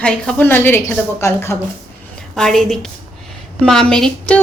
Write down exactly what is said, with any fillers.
খাই খাবো, নাহলে রেখে দেবো, কাল খাবো। আর এদিকে মামের একটু